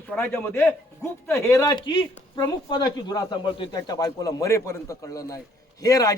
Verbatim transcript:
स्वराज्यामध्ये गुप्त हेराची प्रमुख पदाची धुरा सांभाळतोय, त्याच्या बायकोला मरेपर्यंत कळलं नाही. हे राजा